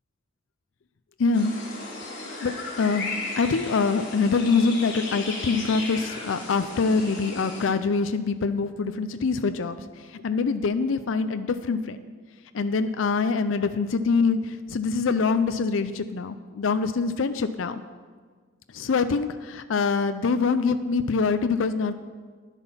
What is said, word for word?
Yeah. But uh, I think uh, another reason I could I could think of is uh, after maybe uh, graduation, people move to different cities for jobs, and maybe then they find a different friend, and then I am in a different city. So this is a long distance relationship now, long distance friendship now. So I think uh, they won't give me priority because now